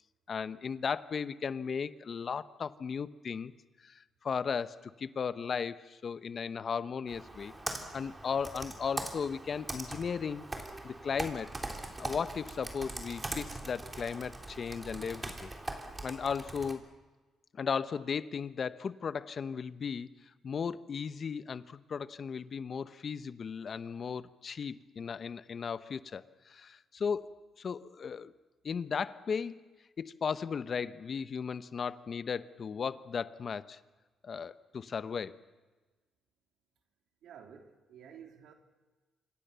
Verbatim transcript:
and in that way we can make a lot of new things for us to keep our life so in a, in a harmonious way. And all and also we can engineering the climate. What if suppose we fix that climate change and everything? And also and also they think that food production will be more easy and food production will be more feasible and more cheap in a, in in our future. So so uh, in that way it's possible, right? We humans not needed to work that much uh, to survive. Yeah, with A I's help.